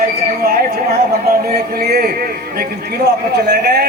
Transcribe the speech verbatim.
आए थे वहाँ वरदान देने के लिए, लेकिन तीनों आपस चले गए।